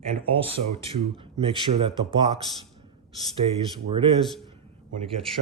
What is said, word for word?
and also to make sure that the box stays where it is when it gets shut.